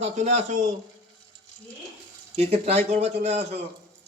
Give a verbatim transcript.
তা চলে আসো, কে কে ট্রাই করবা চলে আসো।